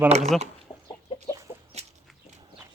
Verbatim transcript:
Bana kızım.